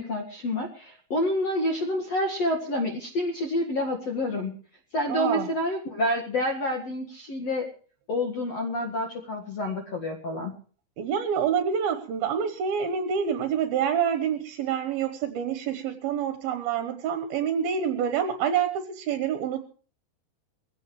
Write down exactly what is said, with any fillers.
bir tane kişim var. Onunla yaşadığımız her şeyi hatırlamıyorum. İçtiğim içeceği bile hatırlarım. Sende o Aa, mesela yok mu? Ver, değer verdiğin kişiyle olduğun anlar daha çok hafızanda kalıyor falan. Yani olabilir aslında ama şeye emin değilim. Acaba değer verdiğim kişiler mi yoksa beni şaşırtan ortamlar mı? Tam emin değilim böyle ama alakasız şeyleri unut